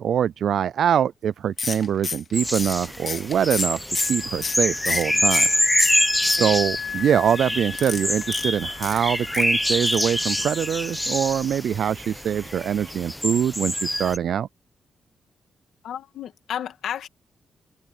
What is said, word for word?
or dry out if her chamber isn't deep enough or wet enough to keep her safe the whole time. So, yeah, all that being said, are you interested in how the queen stays away from predators, or maybe how she saves her energy and food when she's starting out? Um, I'm actually